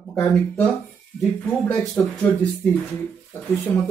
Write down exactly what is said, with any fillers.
काय निघतं, जी to black structure दिसते, जी अतिशय